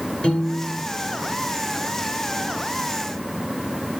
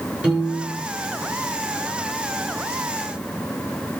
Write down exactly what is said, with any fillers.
(no speech)